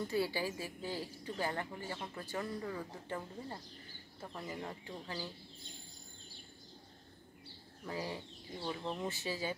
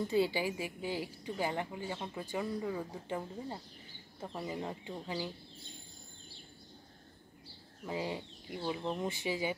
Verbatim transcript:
কিন্তু এটাই দেখবে একটু বেলা হলে যখন প্রচণ্ড রোদ্দুরটা উঠবে না, তখন যেন একটুখানি মানে কী বলবো মুষড়ে যায়